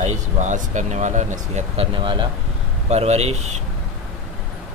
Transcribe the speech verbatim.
was करने वाला, नसीहत करने वाला, परवरिश